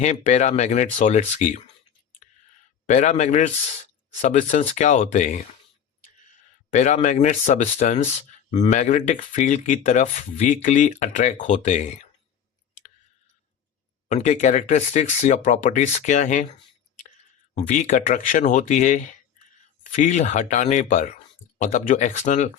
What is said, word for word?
हैं paramagnet solids की। पैरामैग्नेट्स substance क्या होते हैं? पैरामैग्नेट सबस्टेंस मैग्नेटिक फील्ड की तरफ वीकली अट्रैक्ट होते हैं। उनके कैरेक्टरिस्टिक्स या प्रॉपर्टीज क्या हैं? वीक अट्रैक्शन होती है, फील्ड हटाने पर, मतलब जो एक्सटर्नल